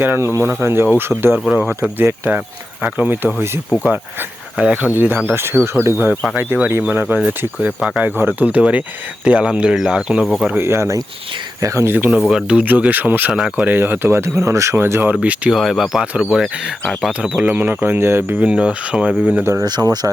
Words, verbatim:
কারণ মনে করেন যে ঔষধ দেওয়ার পরে হঠাৎ যে একটা আক্রমিত হয়েছে পোকার, আর এখন যদি ধানটা সেও সঠিকভাবে পাকাইতে পারি, মনে করেন যে ঠিক করে পাকায় ঘরে তুলতে পারি, তো আলহামদুলিল্লাহ আর কোনো প্রকার ইয়া নাই। এখন যদি কোনো প্রকার দুর্যোগের সমস্যা না করে, হয়তো বা দেখুন অনেক সময় ঝড় বৃষ্টি হয় বা পাথর পড়ে, আর পাথর পড়লে মনে করেন যে বিভিন্ন সময় বিভিন্ন ধরনের সমস্যা